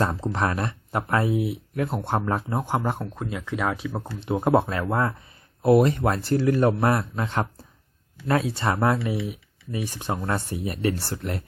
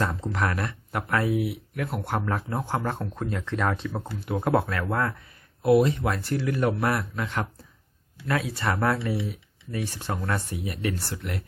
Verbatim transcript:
สามกุมภานะต่อไปเรื่องของความรักเนาะความรักของคุณเนี่ยคือดาวอาทิตย์มากุมตัวก็บอกแล้วว่าโอ้ยหวานชื่นลื่นลมมากนะครับน่าอิจฉามากในในสิบสองราศีเนี่ยเด่นสุดเลย